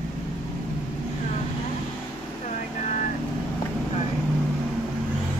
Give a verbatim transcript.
Okay. So I got, sorry.